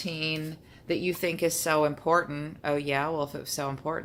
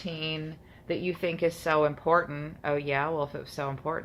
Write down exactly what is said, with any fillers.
that you think is so important. Oh yeah, well, if it was so important,